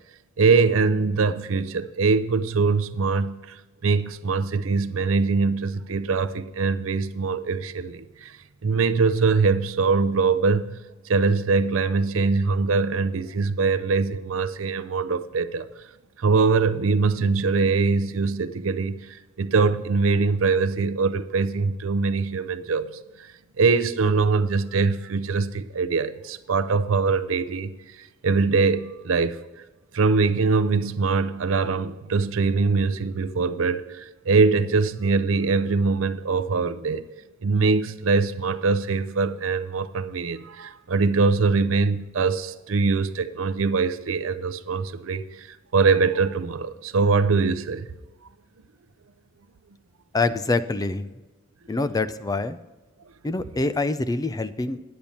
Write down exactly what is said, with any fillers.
A I and the future. A I could soon smart make smart cities managing electricity, traffic, and waste more efficiently. It might also help solve global challenges like climate change, hunger, and disease by analyzing massive amount of data. However, we must ensure A I is used ethically without invading privacy or replacing too many human jobs. A I is no longer just a futuristic idea; it's part of our daily, everyday life. From waking up with smart alarm to streaming music before bed, A I touches nearly every moment of our day. It makes life smarter, safer, and more convenient, but it also reminds us to use technology wisely and responsibly for a better tomorrow. So, what do you say? Exactly. You know, that's why, you know, A I is really helping